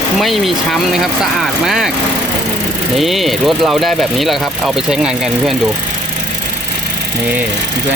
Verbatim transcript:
ไม่มีช้ำนะครับสะอาดมากนี่รถเราได้แบบนี้แหละครับเอาไปใช้งานกันเพื่อนดูนี่เพื่อน